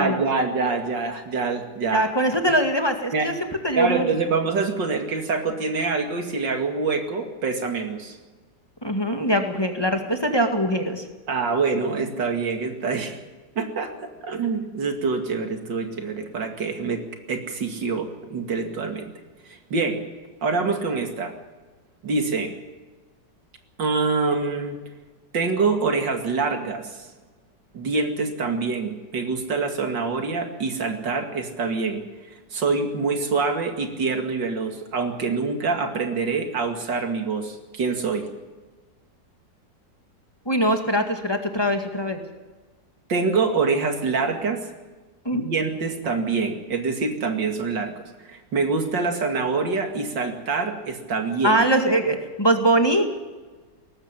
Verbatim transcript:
Ya, ya, ya, ya, ya. Ya, con eso te lo diré más. Es que yo siempre te ayudo. Claro, entonces vamos a suponer que el saco tiene algo y si le hago un hueco, pesa menos. Ujú, de agujeros. La respuesta es de agujeros. Ah, bueno, está bien, está bien. Eso estuvo chévere, estuvo chévere, para que me exigió intelectualmente. Bien, ahora vamos con esta. Dice, um, tengo orejas largas, dientes también, me gusta la zanahoria y saltar está bien. Soy muy suave y tierno y veloz, aunque nunca aprenderé a usar mi voz. ¿Quién soy? Uy, no, espérate, espérate, otra vez, otra vez. Tengo orejas largas, dientes también, es decir, también son largos. Me gusta la zanahoria y saltar está bien. Ah, los... Eh, ¿Bugs Bunny?